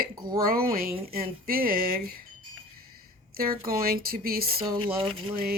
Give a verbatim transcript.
growing and big, they're going to be so lovely.